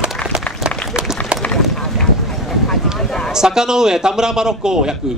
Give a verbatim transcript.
坂の上田村麻六甲役